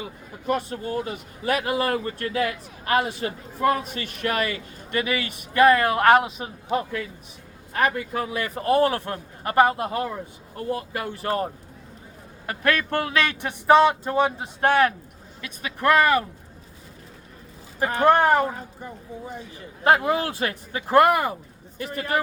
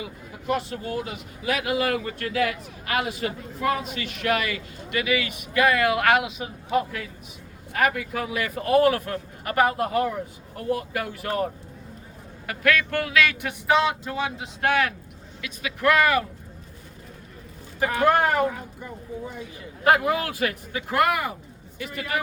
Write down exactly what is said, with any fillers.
across the waters, let alone with Jeanette, Alison, Frances Shea, Denise, Gail, Alison Hawkins, Abby Cunliffe, all of them, about the horrors of what goes on. And people need to start to understand it's the Crown. The Crown that rules it. The Crown is to do